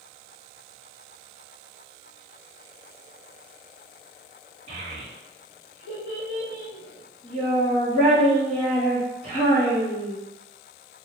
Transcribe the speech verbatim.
You're running out of time.